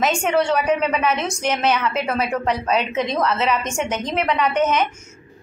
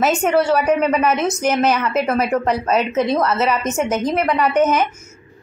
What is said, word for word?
मैं इसे rose water में बना रही हूँ, इसलिए मैं यहाँ पे टोमेटो पल्प ऐड कर रही हूँ। अगर आप इसे दही में बनाते हैं